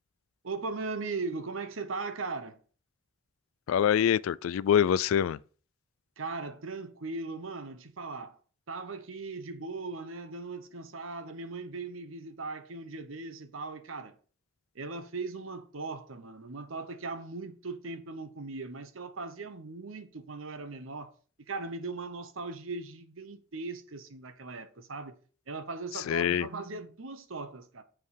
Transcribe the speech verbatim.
Opa, meu amigo, como é que você tá, cara? Fala aí, Heitor. Tô de boa e você, mano? Cara, tranquilo, mano, te falar. Tava aqui de boa, né, dando uma descansada. Minha mãe veio me visitar aqui um dia desse e tal. E, cara, ela fez uma torta, mano. Uma torta que há muito tempo eu não comia, mas que ela fazia muito quando eu era menor. E, cara, me deu uma nostalgia gigantesca, assim, daquela época, sabe? Ela fazia essa torta, ela Sei. fazia duas tortas, cara.